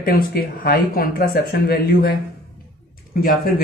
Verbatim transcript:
उसके high contraception value है या फिर